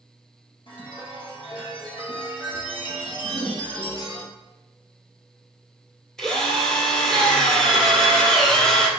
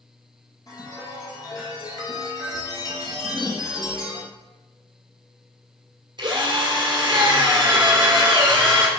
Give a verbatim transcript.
(no speech)